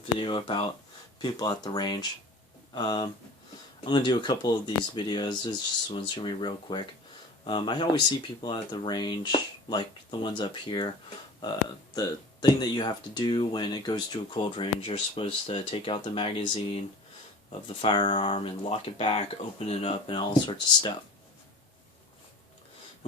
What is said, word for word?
video about people at the range. Um, I'm going to do a couple of these videos. This just one's going to be real quick. Um, I always see people at the range, like the ones up here. Uh, the thing that you have to do when it goes to a cold range, you're supposed to take out the magazine of the firearm and lock it back, open it up, and all sorts of stuff.